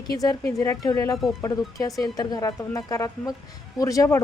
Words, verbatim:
की जर पिंजऱ्यात ठेवलेला पोपट दुःखी असेल तर घरात नकारात्मक ऊर्जा